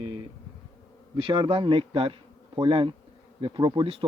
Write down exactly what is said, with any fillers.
Dışarıdan nektar, polen ve propolis